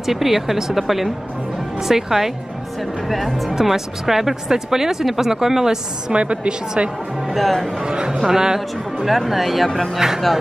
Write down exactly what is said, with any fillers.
И приехали сюда, Полин. Say hi. Всем привет. Ты мой субскрайбер. Кстати, Полина сегодня познакомилась с моей подписчицей. Да. Она, Она очень популярная, я прям не ожидала.